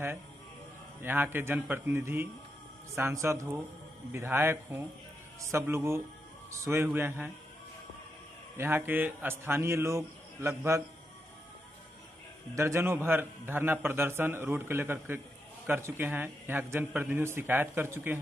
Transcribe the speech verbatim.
है। यहाँ के जनप्रतिनिधि, सांसद हो, विधायक हो, सब लोग सोए हुए हैं। यहाँ के स्थानीय लोग लगभग दर्जनों भर धरना प्रदर्शन रोड को लेकर कर चुके हैं। यहाँ के जनप्रतिनिधियों शिकायत कर चुके हैं।